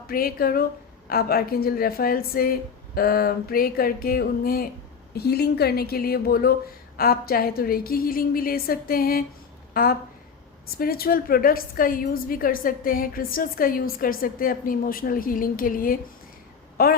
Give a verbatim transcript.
Pray करो, आप archangel Rafale से प्रे करके उन्हें हीलिंग करने के लिए बोलो। आप चाहे तो रेकी हीलिंग भी ले सकते हैं, आप स्पिरिचुअल प्रोडक्ट्स का यूज़ भी कर सकते हैं, क्रिस्टल्स का यूज़ कर सकते हैं अपनी इमोशनल हीलिंग के लिए। और